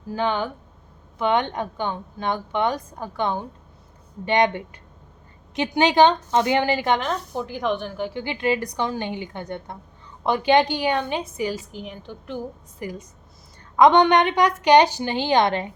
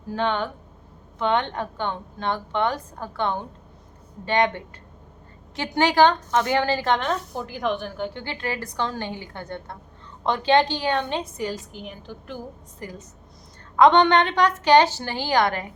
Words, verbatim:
Nagpal account, नागपाल्स account debit कितने का, अभी हमने निकाला ना फोर्टी थाउजेंड का, क्योंकि ट्रेड डिस्काउंट नहीं लिखा जाता। और क्या की है हमने, सेल्स की है, तो टू सेल्स। अब हमारे पास कैश नहीं आ रहा है,